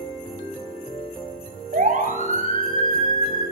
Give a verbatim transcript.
(no speech)